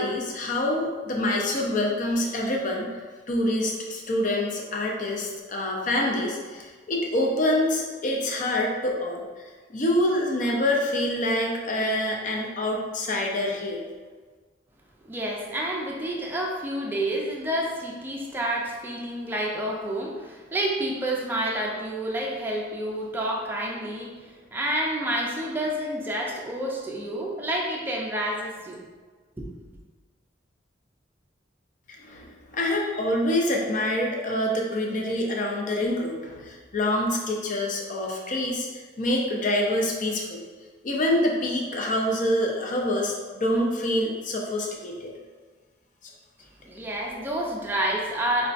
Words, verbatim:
is how the Mysore welcomes everyone tourists, students, artists, uh, families. It opens its heart to all. You will never feel like uh, an outsider here. Yes, and within a few days, the city starts feeling like a home. Like people smile at you, like help you, talk kindly, and Mysore doesn't just host you, like it embraces you. I have always admired uh, the greenery around the ring road. Long sketches of trees make drivers peaceful. Even the peak houses, hours don't feel sophisticated. Yes, those drives are